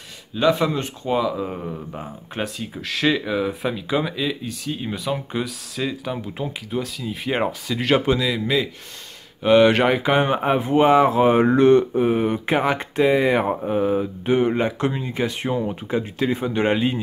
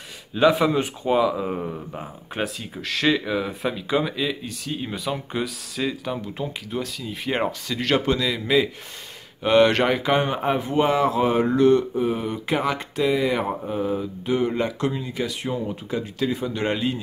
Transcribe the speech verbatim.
La fameuse croix euh, ben, classique chez euh, Famicom, et ici il me semble que c'est un bouton qui doit signifier, alors c'est du japonais mais euh, j'arrive quand même à voir euh, le euh, caractère euh, de la communication, en tout cas du téléphone de la ligne